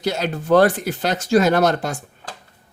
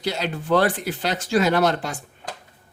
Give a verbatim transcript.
के adverse effects जो है ना हमारे पास